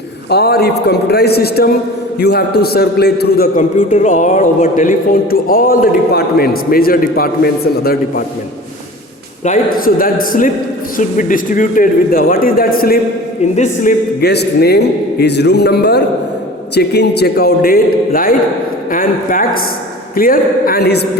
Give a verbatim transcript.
Or if computerized system, you have to circulate through the computer or over telephone to all the departments, major departments and other departments. Right? So that slip should be distributed with the, what is that slip? In this slip, guest name, his room number, check-in, check-out date, right? And packs, clear? And his